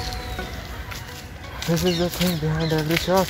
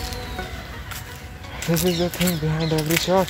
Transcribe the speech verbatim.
This is the thing behind every shot.